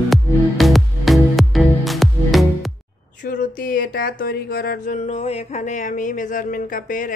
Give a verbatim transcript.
শুরুতেই এটা তৈরি করার জন্য এখানে আমি মেজারমেন্ট কাপের